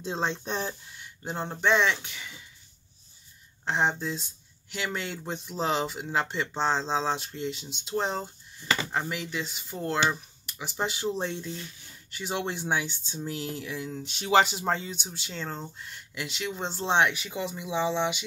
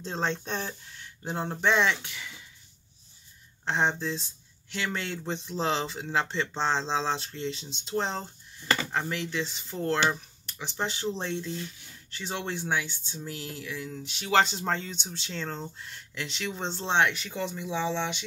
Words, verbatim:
Did it like that. Then on the back, I have this Handmade with Love, and then I put by Lala's Creations twelve. I made this for a special lady. She's always nice to me, and she watches my YouTube channel, and she was like, she calls me Lala. She